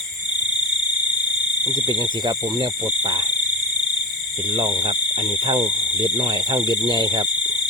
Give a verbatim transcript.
มันจะเป็นอย่างนี้ครับผมเนี่ยปลดปลาเป็นร่องครับอันนี้ทั้งเบ็ดน้อยทั้งเบ็ดใหญ่ครับ